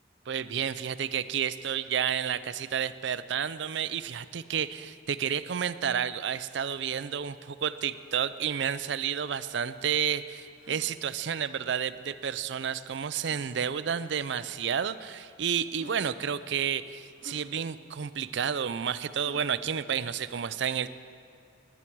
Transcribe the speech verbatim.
Pues bien, fíjate que aquí estoy ya en la casita despertándome y fíjate que te quería comentar algo. He estado viendo un poco TikTok y me han salido bastante eh, situaciones, ¿verdad? De, de personas como se endeudan demasiado y, y bueno, creo que sí es bien complicado, más que todo, bueno, aquí en mi país no sé cómo está en el